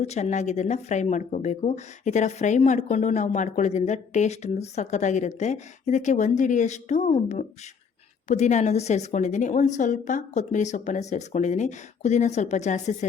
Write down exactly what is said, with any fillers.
ಚೆನ್ನಾಗಿ ಇದನ್ನು ಫ್ರೈ ಮಾಡ್ಕೋಬೇಕು. ಈ ಥರ ಫ್ರೈ ಮಾಡಿಕೊಂಡು ನಾವು ಮಾಡ್ಕೊಳ್ಳೋದ್ರಿಂದ ಟೇಸ್ಟ್ ಅನ್ನೋದು ಸಖತ್ತಾಗಿರುತ್ತೆ. ಇದಕ್ಕೆ ಒಂದು ಹಿಡಿಯಷ್ಟು ಪುದೀನ ಅನ್ನೋದು ಸೇರಿಸ್ಕೊಂಡಿದ್ದೀನಿ, ಒಂದು ಸ್ವಲ್ಪ ಕೊತ್ತಂಬರಿ ಸೊಪ್ಪನ್ನು ಸೇರಿಸ್ಕೊಂಡಿದ್ದೀನಿ. ಪುದೀನ ಸ್ವಲ್ಪ ಜಾಸ್ತಿ ಸೇರಿಸ್